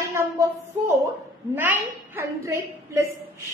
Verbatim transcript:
Number four, nine hundred plus